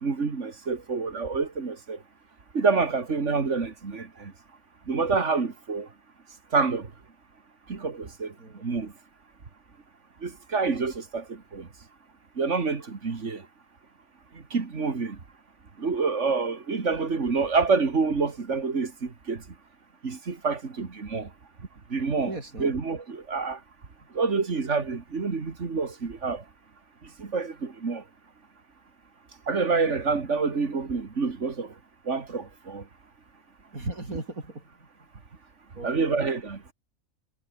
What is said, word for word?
moving myself forward, I always tell myself, if that man can fail nine hundred and ninety-nine times, no matter how you fall, stand up, pick up yourself, move. The sky is just a starting point. You are not meant to be here. You keep moving. Look, uh, uh, if Dangote will not, after the whole losses Dangote is still getting, he's still fighting to be more. Be more. Yes, no. There's more to, uh, all the things he's having, even the little loss he will have, he's still fighting to be more. I never heard that Dan- Dangote company closed because of one truck for. Have you ever heard that?